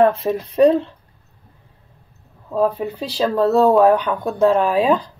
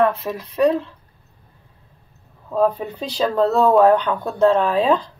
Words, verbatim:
فلفل وفلفل madow waxaan ku darayaa